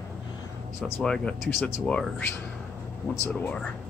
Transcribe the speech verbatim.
So that's why I got two sets of wires, one set of wire.